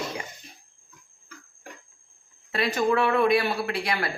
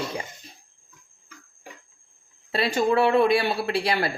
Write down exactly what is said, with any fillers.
ഇത്രയും ചൂടോടുകൂടി നമുക്ക് പിടിക്കാൻ പറ്റും.